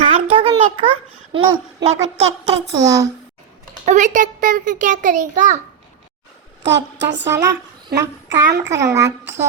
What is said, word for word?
काट दोगे मेरे को? नहीं, मेरे को ट्रैक्टर चाहिए। अबे ट्रैक्टर का क्या करेगा? ट्रैक्टर से ना मैं काम करूँगा।